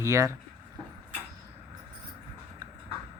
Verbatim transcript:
here